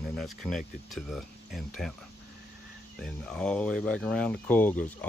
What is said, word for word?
and that's connected to the antenna. Then all the way back around, the coil goes